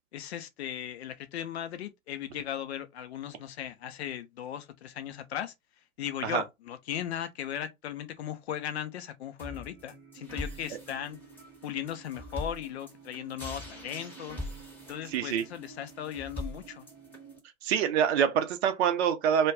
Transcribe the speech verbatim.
Es este, el Atlético de Madrid. He llegado a ver algunos, no sé, hace dos o tres años atrás. Y digo yo, Ajá. no tiene nada que ver actualmente cómo juegan antes a cómo juegan ahorita. Siento yo que están puliéndose mejor y luego trayendo nuevos talentos. Entonces, Sí, pues sí. eso les ha estado ayudando mucho. Sí, y aparte están jugando cada vez